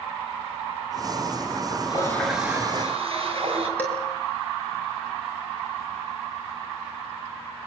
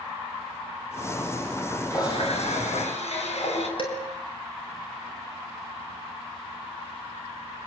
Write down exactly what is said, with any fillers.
(no speech)